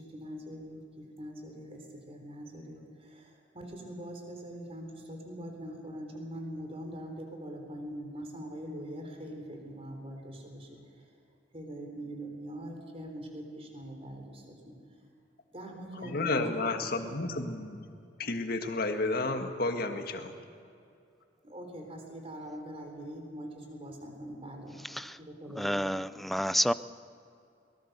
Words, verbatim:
نذارید، گیف نذارید، استیکر نذارید، مایکتون رو باز بذارید که هم دوستاتون باگ نخورن، چون من مدام دارم دکو بالا پایین می‌کنم. مثلا آقای لویر خیلی فکر می‌کنم باید داشته باشید، هی دارید میرید و میاید که مشکل پیش نیاد برای دوستاتون. ده مایک نه من اصلا پی وی بهتون رای بدم باگم میکنم. اوکی پس دیگه در روند رای گیری مایکتون رو باز نکنید. بله مهسا